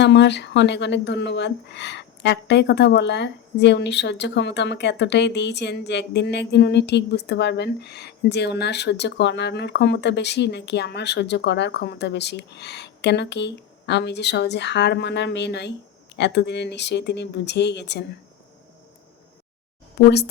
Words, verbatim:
আমার অনেক অনেক ধন্যবাদ। একটাই কথা বলার যে উনি সহ্য ক্ষমতা আমাকে এতটাই দিয়েছেন যে একদিন না একদিন উনি ঠিক বুঝতে পারবেন যে ওনার সহ্য করানোর ক্ষমতা বেশি নাকি আমার সহ্য করার ক্ষমতা বেশি। কেন কি আমি যে সহজে হার মানার মেয়ে নই, এতদিনে নিশ্চয়ই তিনি বুঝেই গেছেন। পরিস্থিতি